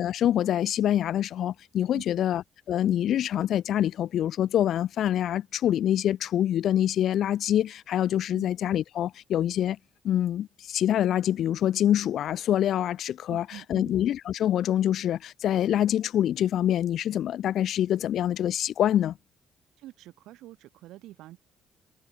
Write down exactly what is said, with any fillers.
呃，生活在西班牙的时候，你会觉得，呃，你日常在家里头，比如说做完饭了呀，处理那些厨余的那些垃圾，还有就是在家里头有一些，嗯，其他的垃圾，比如说金属啊、塑料啊、纸壳儿，呃，你日常生活中就是在垃圾处理这方面，你是怎么大概是一个怎么样的这个习惯呢？这个纸壳是有纸壳的地方，